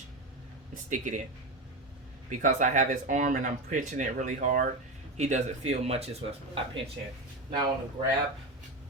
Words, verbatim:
and stick it in. Because I have his arm and I'm pinching it really hard, he doesn't feel much as well. I pinch in. Now I want to grab